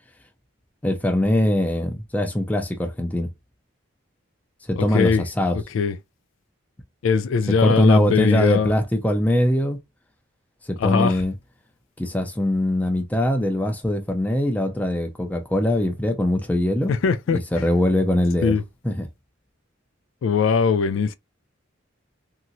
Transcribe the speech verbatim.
El Fernet, ya es un clásico argentino. Se Ok, toman los ok. asados. Es, es Se ya corta una la botella de bebida. plástico al medio, se Ajá. pone quizás una mitad del vaso de Fernet y la otra de Coca-Cola bien fría con mucho hielo y se revuelve con el dedo. Sí. Wow, buenísimo.